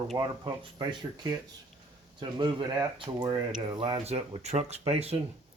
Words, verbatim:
water pump spacer kits to move it out to where it uh, lines up with truck spacing.